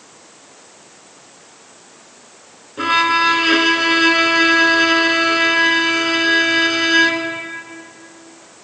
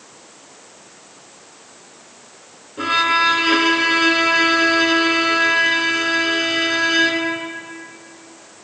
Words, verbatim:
(no speech)